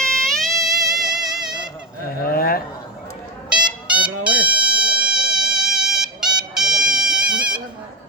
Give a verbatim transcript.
है